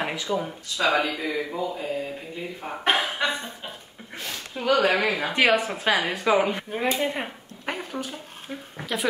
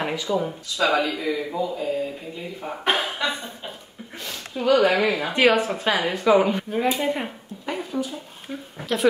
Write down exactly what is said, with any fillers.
i skoen. Så spørger jeg bare lige, øh, hvor er Pink Lady fra? Du ved, hvad jeg mener. De er også fra træerne i skoven. Vil du have lidt her? Ej, jeg får måske. Jeg føler